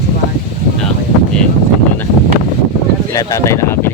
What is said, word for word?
No, eh, sundo na. Sila tatay nakabili.